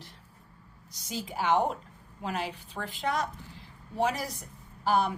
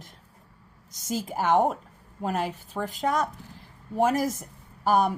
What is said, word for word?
seek out when I thrift shop. One is um,